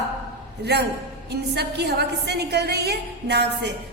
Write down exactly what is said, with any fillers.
रंग, इन सब की हवा किससे निकल रही है? नाक से।